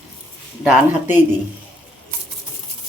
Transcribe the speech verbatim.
ডান হাতেই দিই।